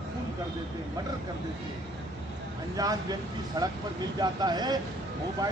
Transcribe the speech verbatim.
खून कर देते, मर्डर कर देते। अनजान व्यक्ति सड़क पर गिर जाता है, मोबाइल